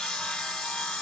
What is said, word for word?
(no speech)